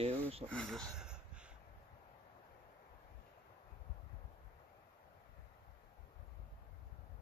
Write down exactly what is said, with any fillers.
or something like this.